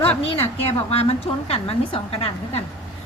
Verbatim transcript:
รอบนี้นะแกบอกว่ามันชนกันมันไม่สองกระดานด้วยกัน